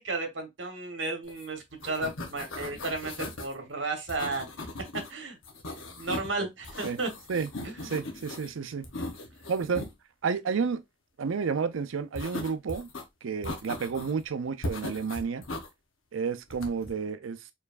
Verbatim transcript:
de Panteón es escuchada mayoritariamente por raza normal. Sí, sí, sí, sí, sí, sí. No, pues, hay, hay un, a mí me llamó la atención, hay un grupo que la pegó mucho, mucho en Alemania, es como de, es